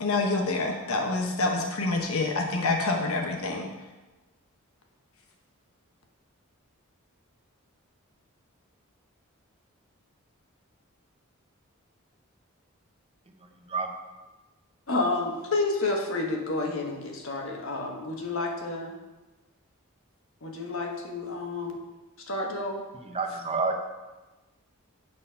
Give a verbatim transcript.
And I'll yield there. That was, that was pretty much it. I think I covered everything. Um, please feel free to go ahead and get started. Uh, would you like to, would you like to um, start, Joel? Yeah, I can start.